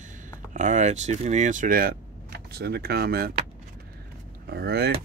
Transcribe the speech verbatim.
All right, see if you can answer that. Send a comment. All right.